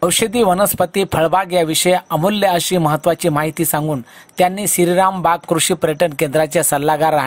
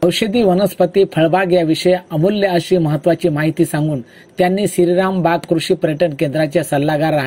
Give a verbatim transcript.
औषधी वनस्पती फळबाग याविषयी अमूल्य अशी महत्वाची माहिती सांगून त्यांनी श्रीराम बाग कृषी पर्यटन केंद्राचे सल्लागार